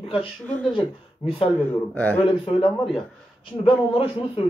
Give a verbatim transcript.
birkaç kişi gönderecek. Misal veriyorum. Evet. Öyle bir söylem var ya. Şimdi ben onlara şunu söylüyorum.